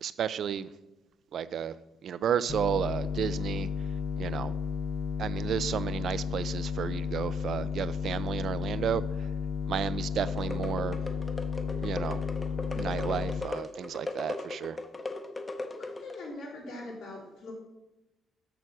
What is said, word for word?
especially like a Universal, uh, Disney, you know. I mean, there's so many nice places for you to go if uh, you have a family in Orlando. Miami's definitely more, you know, nightlife, uh, things like that for sure. One thing I never got about